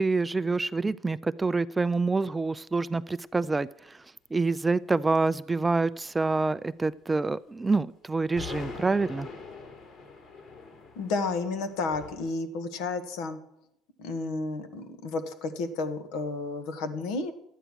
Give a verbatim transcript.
Ты живешь в ритме, который твоему мозгу сложно предсказать. И из-за этого сбиваются этот, э, ну, твой режим, правильно? Да, именно так. И получается, м, вот в какие-то, э, выходные